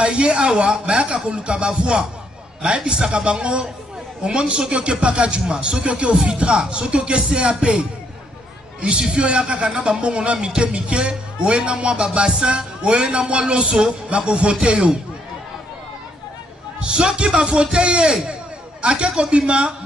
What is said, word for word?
Aye awa bayaka koluka ba voix bayebisaka bango omoni soki oke pakajuma soki oke ofitra soki oke C A P il suffit oyaka kana ba mbongo na mike mike oyena mwa ba bassin oyena mwa loso bako voter yo soki ba voter ye akeko bima